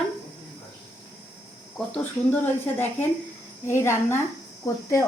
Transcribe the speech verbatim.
কত সুন্দর হয়েছে দেখেন। এই রান্না করতে